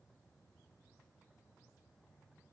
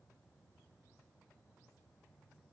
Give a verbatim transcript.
(no speech)